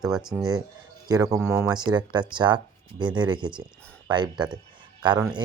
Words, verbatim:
দেখতে পাচ্ছেন যে কীরকম মৌমাছির একটা চাক বেঁধে রেখেছে পাইপটাতে, কারণ